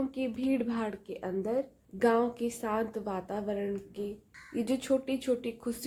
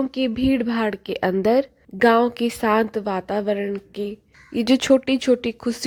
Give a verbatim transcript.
की भीड़ भाड़ के अंदर गांव के शांत वातावरण की ये जो छोटी छोटी खुशी